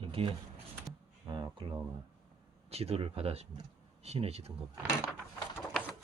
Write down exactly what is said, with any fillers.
이게 아, 오클라호마 지도를 받았습니다. 시내 지도인가 봐요.